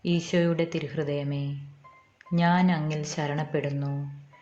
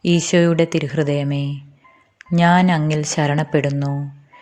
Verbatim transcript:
ഈശോയുടെ തിരുഹൃദയമേ, ഞാൻ അങ്ങിൽ ശരണപ്പെടുന്നു.